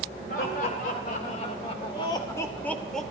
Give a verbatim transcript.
(no speech)